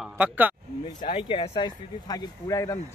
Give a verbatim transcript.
पक्का। मिर्चाई की ऐसा स्थिति था कि पूरा एकदम